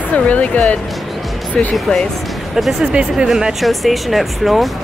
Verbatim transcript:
This is a really good sushi place, but this is basically the metro station at Flon.